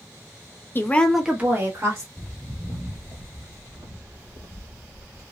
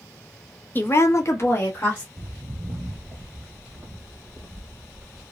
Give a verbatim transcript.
He ran like a boy across